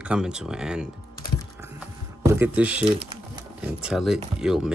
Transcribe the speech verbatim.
coming to an end. Look at this shit and tell it you'll